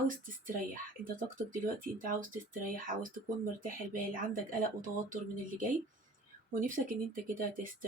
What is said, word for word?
عاوز تستريح، انت طاقتك دلوقتي انت عاوز تستريح، عاوز تكون مرتاح البال، عندك قلق وتوتر من اللي جاي ونفسك ان انت كده تستريح